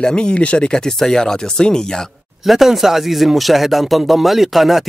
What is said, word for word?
الإعلامي لشركة السيارات الصينية. لا تنسى عزيزي المشاهد أن تنضم لقناة